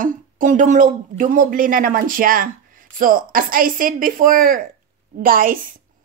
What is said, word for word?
kung dumlo, dumoble na naman siya. So, as I said before, guys,